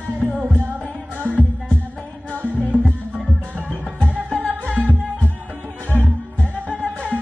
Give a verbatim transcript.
(no speech)